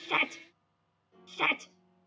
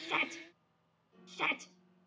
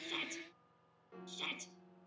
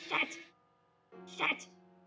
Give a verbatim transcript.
Set! Set!